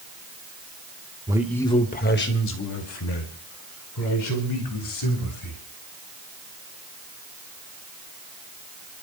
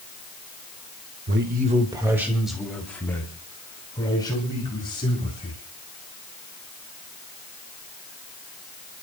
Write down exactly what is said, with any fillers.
My evil passions will have fled, for I shall meet with sympathy.